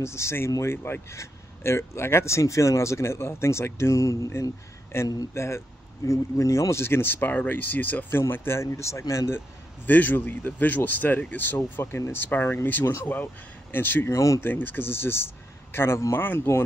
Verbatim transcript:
was the same way. Like, I got the same feeling when I was looking at uh, things like Dune, and and that when you almost just get inspired, right? You see a film like that, and you're just like, man, the visually, the visual aesthetic is so fucking inspiring. It makes you want to go out and shoot your own things, because it's just kind of mind blowing.